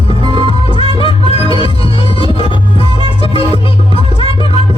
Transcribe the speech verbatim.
(no speech)